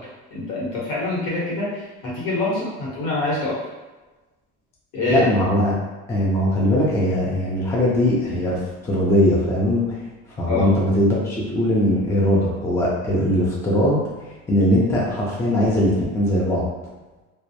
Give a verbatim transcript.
انت انت فعلا كده كده هتيجي اللحظه هتقول انا عايز اكتر. لا، إيه. ما هو آه، ما هو خلي بالك، هي يعني الحاجة دي هي افتراضية، فاهم؟ فهو انت اه. ما تقدرش تقول ان إرادة، هو الافتراض ان اللي انت حرفيا عايز الاتنين زي بعض.